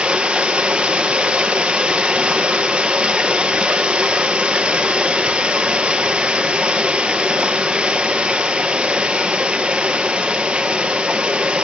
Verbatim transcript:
(no speech)